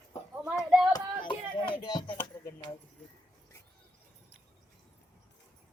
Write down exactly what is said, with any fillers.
અમારે દેવા બાવા કે